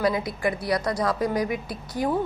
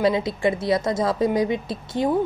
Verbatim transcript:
मैंने टिक कर दिया था जहाँ पे मैं भी टिक की हूँ